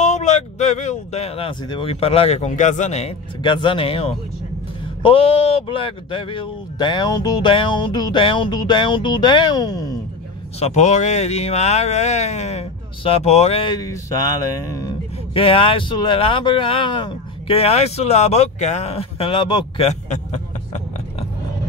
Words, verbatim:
Oh Black Devil Dance. Anzi, devo riparlare con Gazanet, Gazaneo. Oh Black Devil down, do down, do down, do down, do down. Sapore di mare, sapore di sale, che hai sulle labbra, che hai sulla bocca, la bocca.